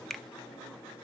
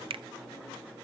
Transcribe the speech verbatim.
(no speech)